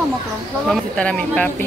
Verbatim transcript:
Vamos a visitar a mi papi.